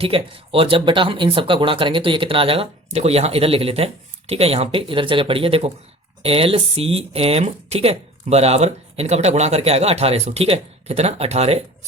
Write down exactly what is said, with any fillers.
ठीक है। और जब बेटा हम इन सबका गुणा करेंगे तो ये कितना आ जाएगा, देखो यहाँ इधर लिख लेते हैं, ठीक है, यहाँ पे इधर जगह पड़ी है, देखो एल सी एम, ठीक है, बराबर इनका बेटा गुणा करके आएगा अठारह सौ, ठीक है, कितना अठारह